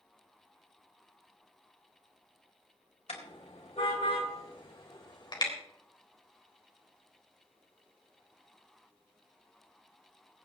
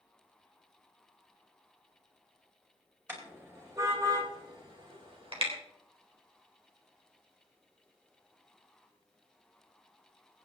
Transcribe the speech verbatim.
(no speech)